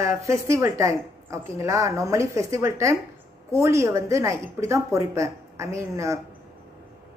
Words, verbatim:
Festival time ஓகேங்களா. Normally festival time கோழியை வந்து நான் இப்படி தான் பொரிப்பேன். ஐ மீன்